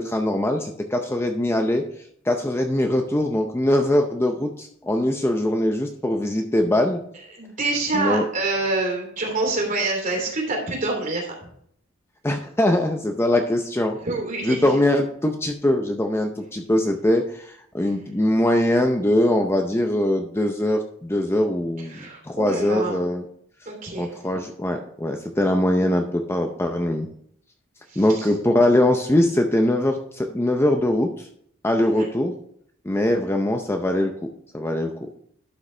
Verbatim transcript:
train normal, c'était quatre heures trente aller, quatre heures trente retour, donc neuf heures de route en une seule journée juste pour visiter Bâle. Déjà, Mais euh, durant ce voyage-là, est-ce que tu as pu dormir? c'est ça la question. J'ai dormi Oui. un tout petit peu, j'ai dormi un tout petit peu, c'était une moyenne de, on va dire, euh, deux heures, deux heures ou trois heures Ah, euh, ok. en trois jours. Ouais, ouais, c'était la moyenne un peu par, par nuit. Donc, euh, pour aller en Suisse, c'était neuf heures, neuf heures de route, Mhm. aller-retour, mais vraiment, ça valait le coup. Ça valait le coup.